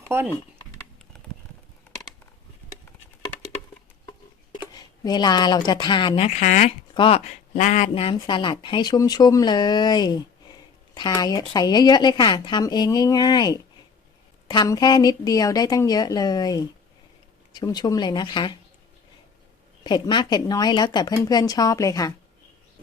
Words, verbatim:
ข้นเวลาเราจะทานนะคะก็ราดน้ำสลัดให้ชุ่มๆเลยทาใส่เยอะๆเลยค่ะทำเองง่ายๆทำแค่นิดเดียวได้ตั้งเยอะเลยชุ่มๆเลยนะคะเผ็ดมากเผ็ดน้อยแล้วแต่เพื่อนๆชอบเลยค่ะ